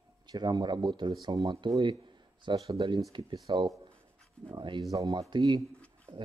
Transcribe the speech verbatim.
Вчера мы работали с Алматой. Саша Долинский писал из Алматы